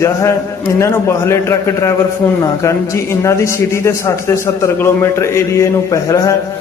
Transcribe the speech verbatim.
ਹੈ ਇਹਨਾਂ ਨੂੰ ਬਾਹਰਲੇ ਟਰੱਕ ਡਰਾਈਵਰ ਫੋਨ ਨਾ ਕਰਨ ਜੀ। ਇਹਨਾਂ ਦੀ ਸਿਟੀ ਦੇ ਸੱਠ ਤੇ ਸੱਤਰ ਕਿਲੋਮੀਟਰ ਏਰੀਏ ਨੂੰ ਪਹਿਲ ਹੈ।